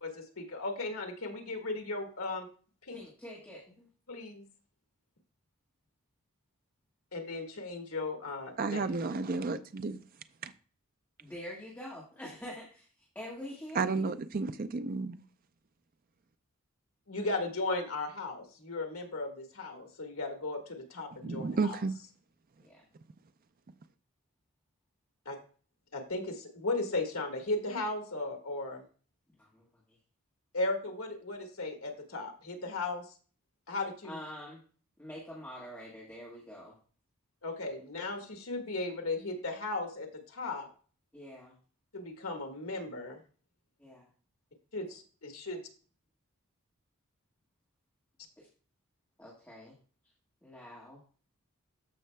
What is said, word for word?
Was the speaker. Okay, honey, can we get rid of your um pink ticket, please? And then change your uh I have no idea what to do. There you go. And we hear I don't know what the pink ticket means. You got to join our house. You're a member of this house, so you got to go up to the top and join the Okay. house. Yeah. I I think it's what it say, Shonda. Hit the house or or Erica. What what it say at the top? Hit the house. How did you? Um, make a moderator. There we go. Okay, now she should be able to hit the house at the top Yeah. to become a member. Yeah. It should it should Okay. Now